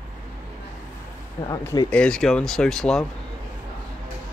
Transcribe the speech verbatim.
It actually is going so slow.